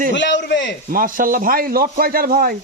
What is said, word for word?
ভুলা উঠবে। মাশাআল্লাহ ভাই, লট কয়টার ভাই?